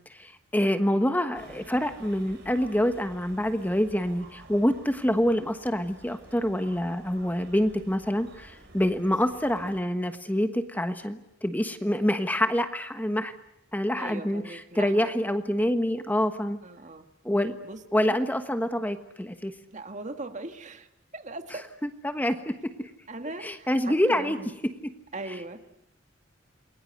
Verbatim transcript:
آآ الموضوع فرق من قبل الجواز أم عن بعد الجواز؟ يعني وجود طفل هو اللي مأثّر عليكِ أكتر والّا هو بنتِك مثلًا ب مأثّر على نفسيتِك علشان تبقيش م ملحق لاحقة مح لاحقة أيوه إن فاهماكِ، لأ تريّحي أو تنامي آه فاهمة، آه، آه. وال والّا بُصّي أنتِ أصلًا ده طبعِك في الأساس؟ لأ هو ده طبعي للأسف. طب يعني أنا أنا مش جديد عليكِ. عكسهم. أيوه.